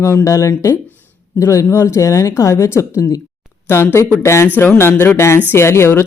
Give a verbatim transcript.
ఉండాలంటే ఇందులో ఇన్వాల్వ్ చేయాలని కావ్య చెప్తుంది. దాంతో ఇప్పుడు డ్యాన్స్ రౌండ్, అందరూ డ్యాన్స్ చేయాలి, ఎవరు